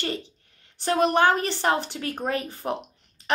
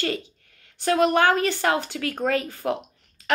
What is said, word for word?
So allow yourself to be grateful.